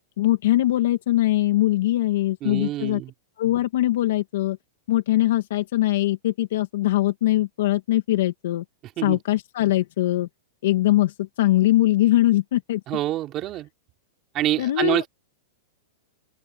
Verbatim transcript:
मोठ्याने बोलायचं नाही, मुलगी आहेस, मुलीच्या हं. जाती हळुवारपणे बोलायचं, मोठ्याने हसायचं नाही, इथे-तिथे असं धावत नाही, पळत नाही फिरायचं, सावकाश चालायचं, एकदम असं चांगली मुलगी म्हणून राहायचं. हो, बरोबर आणि तर अनोळखी